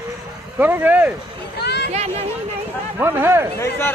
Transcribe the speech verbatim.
करोगे? क्या नहीं नहीं मन है? नहीं सर।